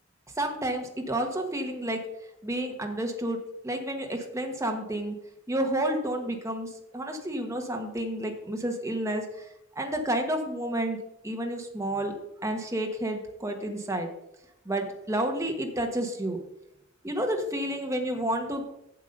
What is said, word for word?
Sometimes it also feeling like being understood, like when you explain something, your whole tone becomes honestly, you know, something like Mrs. Illness, and the kind of moment, even if small, and shake head quite inside, but loudly it touches you. You know that feeling when you want to